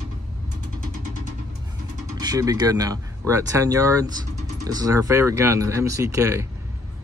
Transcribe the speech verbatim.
Should be good now. We're at ten yards. This is her favorite gun, the M C K.